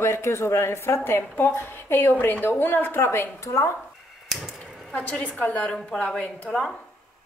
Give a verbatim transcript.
perché io sopra nel frattempo, e io prendo un'altra pentola, faccio riscaldare un po' la pentola